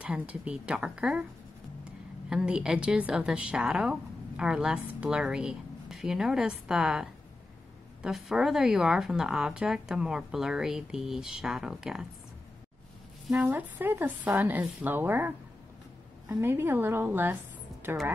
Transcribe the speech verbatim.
tend to be darker, and the edges of the shadow are less blurry. If you notice that the further you are from the object, the more blurry the shadow gets. Now let's say the sun is lower and maybe a little less direct.